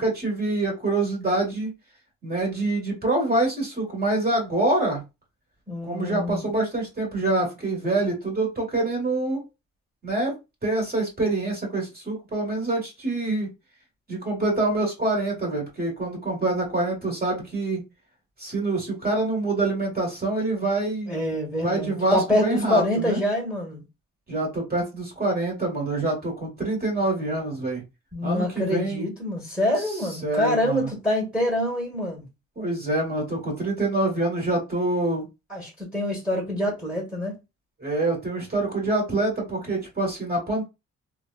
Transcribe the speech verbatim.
nunca tive a curiosidade, né, de, de provar esse suco, mas agora, hum. como já passou bastante tempo, já fiquei velho e tudo, eu tô querendo, né, ter essa experiência com esse suco, pelo menos antes de, de completar os meus quarenta, velho, porque quando completa quarenta, tu sabe que se, no, se o cara não muda a alimentação, ele vai, é, vai de Vasco tá perto bem dos rápido, quarenta, né? Já, mano? Já tô perto dos quarenta, mano, eu já tô com trinta e nove anos, velho. Não ano acredito, que vem... mano. Sério, mano? Sério, caramba, mano. Tu tá inteirão, hein, mano? Pois é, mano. Eu tô com trinta e nove anos, já tô... Acho que tu tem um histórico de atleta, né? É, eu tenho um histórico de atleta, porque, tipo assim, na, pan...